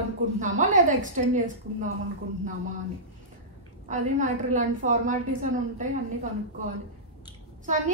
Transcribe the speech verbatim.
అనుకుంటున్నామా లేదా ఎక్స్టెండ్ చేసుకుందాం అనుకుంటున్నామా అని, అది మ్యాటర్. ఇలాంటి ఫార్మాలిటీస్ అని ఉంటాయి, అన్నీ కనుక్కోవాలి. సో అన్నీ